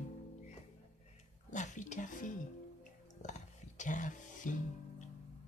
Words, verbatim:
Laffy Taffy, Laffy Taffy.